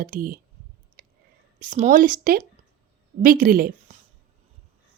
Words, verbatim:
Small step big relief.